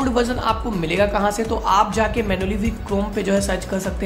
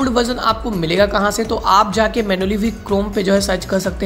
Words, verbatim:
Version आपको मिलेगा कहाँ से, तो आप जाके मैन्युअली भी क्रोम पे जो है सर्च कर सकते हैं।